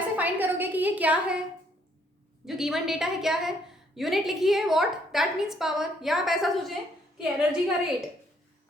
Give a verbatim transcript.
कैसे फाइंड करोगे कि ये क्या है, जो गिवन डेटा है क्या है, यूनिट लिखी है व्हाट, दैट मीन्स पावर। या आप ऐसा सोचें कि एनर्जी का रेट